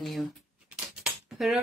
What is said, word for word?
you. Put it